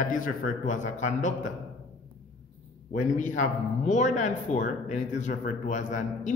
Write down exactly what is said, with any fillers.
That is referred to as a conductor. When we have more than four, then it is referred to as an